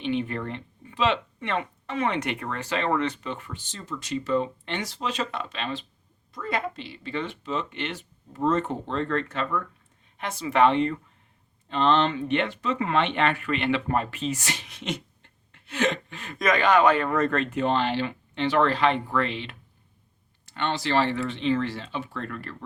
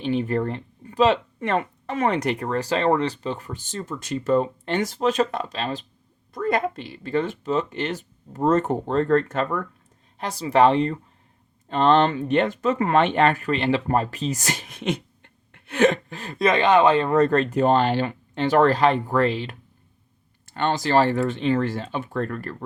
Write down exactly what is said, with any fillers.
any variant. But, you know, I'm willing to take a risk. I ordered this book for super cheapo, and this book showed up, and I was pretty happy, because this book is really cool, really great cover, has some value. Um, yeah, this book might actually end up on my P C. Yeah, I got, like, a really great deal on it, and it's already high grade. I don't see why there's any reason to upgrade or get